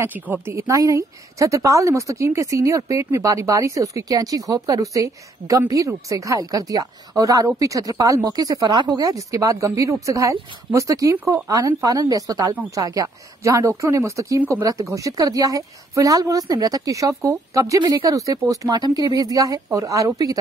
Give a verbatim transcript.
कैंची घोंप दी। इतना ही नहीं, छतरपाल ने मुस्तकीम के सीने और पेट में बारी बारी से उसकी कैंची घोंपकर उसे गंभीर रूप से घायल कर दिया और आरोपी छतरपाल मौके से फरार हो गया, जिसके बाद गंभीर रूप से घायल मुस्तकीम को आनंद फानंद में अस्पताल पहुंचाया गया, जहां डॉक्टरों ने मुस्तकीम को मृत घोषित कर दिया है। फिलहाल पुलिस ने मृतक के शव को कब्जे में लेकर उसे पोस्टमार्टम के लिए भेज दिया है और आरोपी की